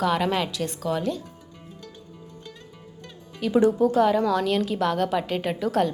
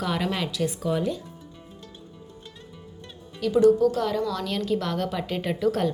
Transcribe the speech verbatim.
కారం యాడ్ చేసుకోవాలి. ఇప్పుడు ఉప్పు కారం ఆనియన్కి బాగా పట్టేటట్టు కలుపు